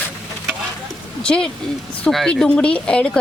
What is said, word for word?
જે સૂકી ડુંગળી એડ